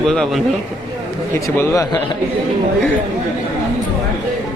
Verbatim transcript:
বলবা বন্ধু, কিছু বলবা?